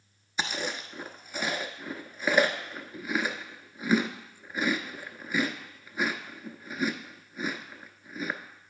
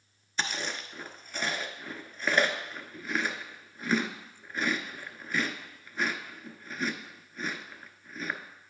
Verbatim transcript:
(no speech)